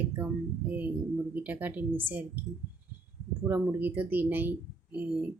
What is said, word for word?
একদম এই মুরগিটা কাটিয়ে নিছে আর কি। পুরো মুরগি তো দিই নাই,